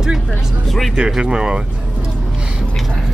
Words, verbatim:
Three persons. Three. Here, here's my wallet.